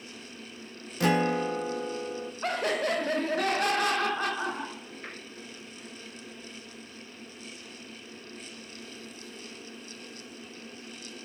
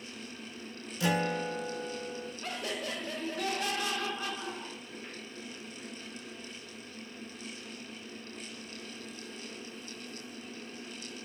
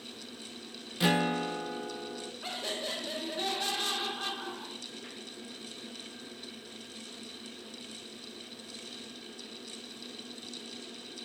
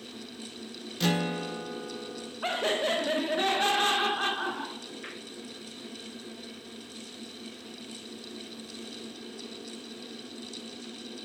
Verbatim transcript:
(no speech)